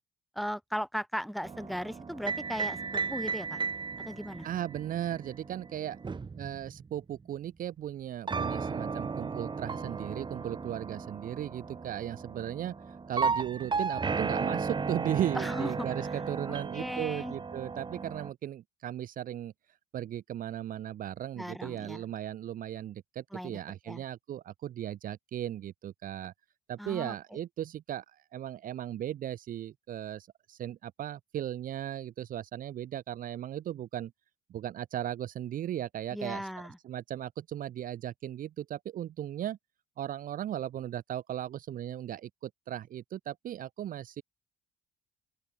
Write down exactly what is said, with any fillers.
Eee, kalau Kakak nggak segaris itu berarti kayak sepupu gitu ya, Kak? Atau gimana? Ah, bener. Jadi kan kayak, eee, sepupuku nih kayak punya punya semacam kumpul trah sendiri, kumpul keluarga sendiri gitu, Kak, yang sebenarnya kalau diurutin aku tuh nggak masuk tuh di di Oh, garis keturunan itu, oke. gitu. Tapi karena mungkin kami sering pergi ke mana-mana bareng begitu Bareng ya, ya. lumayan lumayan deket gitu Lumayan ya, deket ya. akhirnya aku aku diajakin gitu, Kak. Tapi Oh, ya oke. itu sih, Kak, emang emang beda sih ke se sen apa, feel-nya gitu, suasananya beda karena emang itu bukan bukan acaraku sendiri ya, Kak, ya, kayak se Iya. semacam aku cuma diajakin gitu. Tapi untungnya orang-orang walaupun udah tahu kalau aku sebenarnya nggak ikut trah itu, tapi aku masih